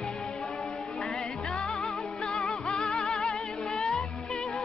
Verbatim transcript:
I don't know why I met you.